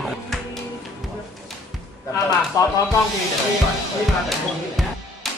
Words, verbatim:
อ่ะมาซ้อมพร้อมกล้องทีเดี๋ยวพี่พี่มาแต่พรุ่งนี้